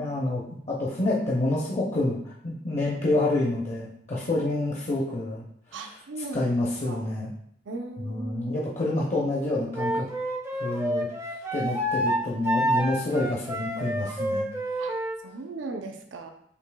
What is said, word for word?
あの、あと船ってものすごく燃費悪いので、ガソリンすごくあ、そうな使いますよんですか。ね。うーうん、やっぱん。車と同じような感覚で乗ってるともう、ものすごいガソリン食いますね。あ、そうなんですか。